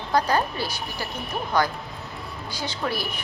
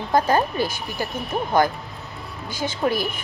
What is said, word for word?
পাতার রেসিপিটা কিন্তু হয়, বিশেষ করে